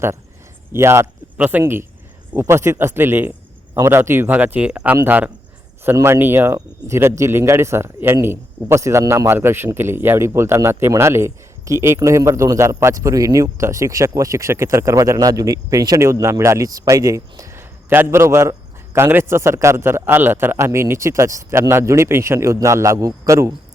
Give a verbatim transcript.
तर या प्रसंगी उपस्थित असलेले अमरावती विभागाचे आमदार सन्माननीय धीरजजी लिंगाडे सर यांनी उपस्थितांना मार्गदर्शन केले। यावेळी बोलताना ते म्हणाले की एक नोव्हेंबर दोन हजार पाचपूर्वी नियुक्त शिक्षक व शिक्षकेतर कर्मचाऱ्यांना जुनी पेन्शन योजना मिळालीच पाहिजे। त्याचबरोबर काँग्रेसचं सरकार जर आलं तर आम्ही निश्चितच त्यांना जुनी पेन्शन योजना लागू करू